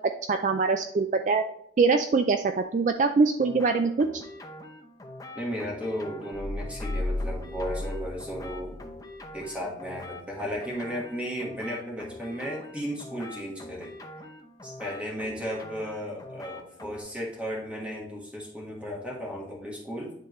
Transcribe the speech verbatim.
अच्छा था हमारा स्कूल। पता है तेरा स्कूल कैसा था? तू बता अपने स्कूल के बारे में कुछ। नहीं, मेरा तो दोनों मिक्स ही थे, मतलब बॉयज और गर्ल्स दोनों एक साथ में आया करते। हालांकि मैंने अपनी मैंने अपने बचपन में तीन स्कूल चेंज करे। पहले मैं जब फर्स्ट से थर्ड मैंने दूसरे स्कूल में पढ़ा था, ब्राउन पब्लिक स्कूल।